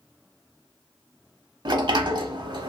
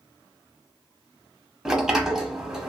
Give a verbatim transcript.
(no speech)